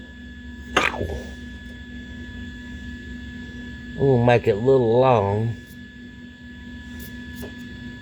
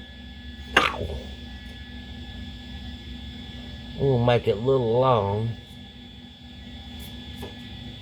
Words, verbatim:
We'll make it a little long.